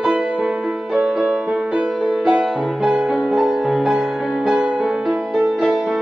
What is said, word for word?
(no speech)